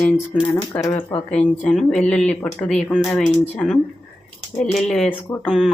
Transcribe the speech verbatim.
వేయించుకున్నాను, కరివేపాకు వేయించాను, వెల్లుల్లి పొట్టు తీయకుండా వేయించాను. వెల్లుల్లి వేసుకోవటం